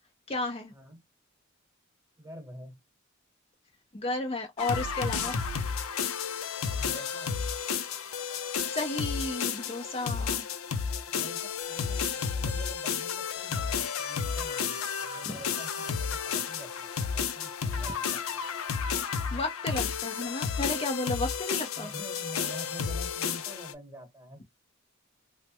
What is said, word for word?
क्या है? हाँ, गर्व है। गर्व है, और इसके अलावा? भरोसा। सही, भरोसा। भरोसा भरोसा जब बनने में कम होता है तो भरोसा नहीं बनता, अगर भरोसा अच्छा होता तो काफी रहता है, काफी वक्त लगता। वक्त लगता है ना, मैंने क्या बोला, वक्त नहीं लगता? आपने मैंने आपने बोला कि मिनटों में बन जाता है।